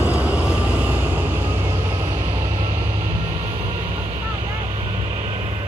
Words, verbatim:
(no speech)